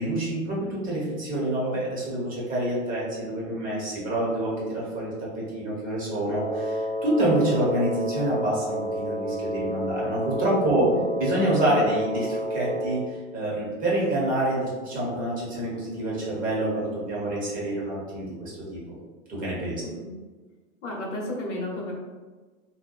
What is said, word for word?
Riusci proprio tutte le frizioni no, vabbè adesso devo cercare gli attrezzi, dove li ho messi, però devo anche tirar fuori il tappetino, che ore sono. Tutta invece l'organizzazione abbassa un pochino il rischio di rimandare, no, purtroppo bisogna usare dei dei trucchetti, ehm, per ingannare dic diciamo con un'accezione positiva il cervello quando dobbiamo reinserire una routine di questo tipo. Tu che ne pensi? Guarda, penso che mi hai dato ver